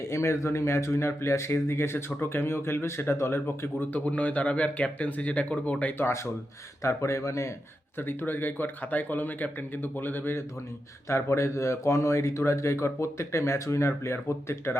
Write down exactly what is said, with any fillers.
M S Dhoni match winner player, শেষ দিকে এসে ছোটো ক্যামিও খেলবে, সেটা দলের পক্ষে গুরুত্বপূর্ণ হয়ে দাঁড়াবে। আর ক্যাপ্টেন্সি যেটা করবে ওটাই তো আসল। তারপরে মানে ঋতুরাজ গাইকোয়াড় খাতায় কলমে ক্যাপ্টেন, কিন্তু বলে দেবে ধোনি। তারপরে কনওয়ে, ঋতুরাজ গাইকোয়াড় প্রত্যেকটা ম্যাচ উইনার প্লেয়ার, প্রত্যেকটা